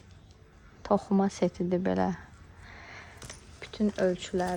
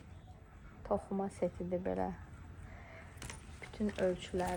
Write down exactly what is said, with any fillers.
Toxuma setidir belə. Bütün ölçülər